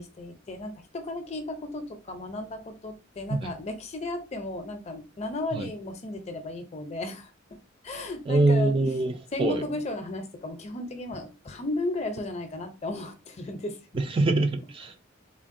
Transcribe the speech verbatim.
していて、なんか人から聞いたこととか学んだことってなんか歴史であってもなんかななはい。割も信じてればいい方でおなんかー、戦国はい。武将の話とかも基本的には半分ぐらい嘘じゃないかなって思ってるんですよ。